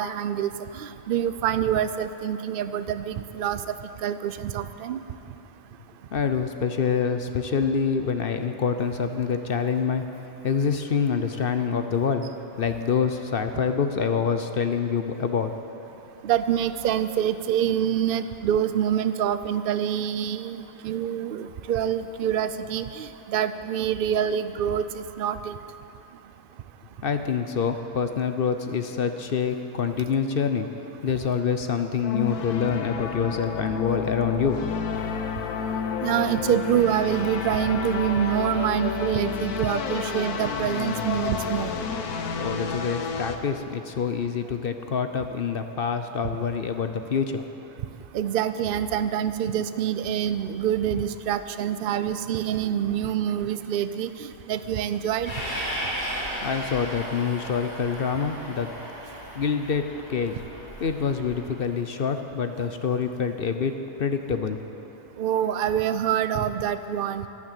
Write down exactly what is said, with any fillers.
angles. Do you find yourself thinking about the big philosophical questions often? I do, especially, especially when I encounter something that challenge my existing understanding of the world, like those sci-fi books I was telling you about. That makes sense. It's in those moments of intellectual curiosity that we really grow, is not it? I think so. Personal growth is such a continuous journey. There's always something new to learn about yourself and world around you. Uh, it's a true. I will be trying to be more mindful lately to appreciate the present moments more. Oh, that's a great practice. It's so easy to get caught up in the past or worry about the future. Exactly, and sometimes you just need a good distractions. Have you seen any new movies lately that you enjoyed? I saw that new historical drama, The Gilded Cage. It was beautifully shot, but the story felt a bit predictable. Oh, I've heard of that one.